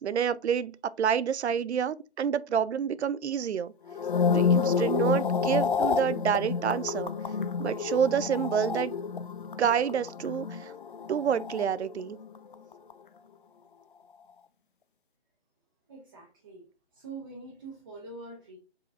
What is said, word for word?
When I applied applied this idea and the problem become easier. Dreams did not give to the direct answer, but show the symbol that guide us to toward clarity. Exactly. So we need to follow our dream.